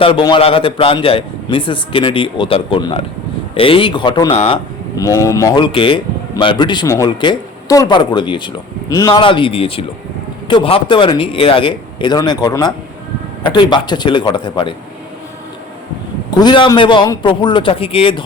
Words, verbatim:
তার বোমার আঘাতে প্রাণ যায় মিসেস কেনেডি ও তার কন্যার। এই ঘটনা মহলকে ব্রিটিশ মহলকে তোলপাড় করে দিয়েছিল, নাড়া দিয়ে দিয়েছিল। কেউ ভাবতে পারেনি এর আগে এ ধরনের ঘটনা একটা ওই বাচ্চা ছেলে ঘটাতে পারে। ক্ষুদিরাম এবং প্রফুল্ল চাকিকে